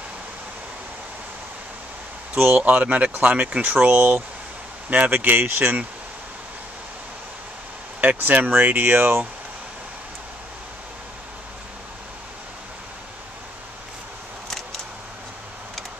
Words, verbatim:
dual automatic climate control, navigation, X M radio,